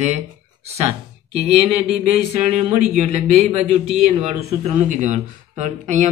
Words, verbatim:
सात કે ए ने डी બે શ્રેણી મળી ગયો એટલે બે બાજુ ટી એન વાળું સૂત્ર મૂકી દેવાનું. તો અહીંયા